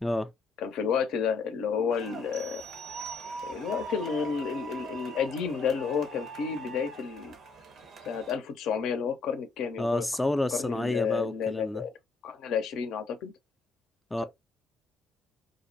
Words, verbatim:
آه. كان في الوقت ده اللي هو ال الوقت ال ال ال القديم ده، اللي هو كان في بداية ال سنة ألف وتسعمية، اللي هو القرن الكام يا آه ترى؟ الق الثورة القرن ال الصناعية بقى ال ال والكلام ده. القرن العشرين أعتقد. آه.